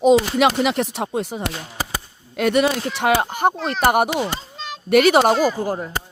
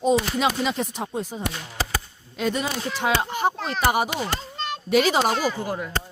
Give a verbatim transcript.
어 그냥 그냥 계속 잡고 있어 자기가. 애들은 이렇게 잘 하고 있다가도 내리더라고 그거를.